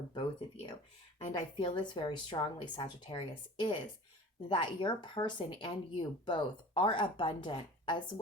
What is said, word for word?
both of you. And I feel this very strongly, Sagittarius, is that your person and you both are abundant as